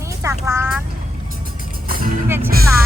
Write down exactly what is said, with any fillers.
นี่จากร้านที่เป็นชื่อร้าน